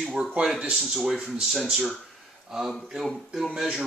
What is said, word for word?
We're quite a distance away from the sensor. Um, it'll, it'll measure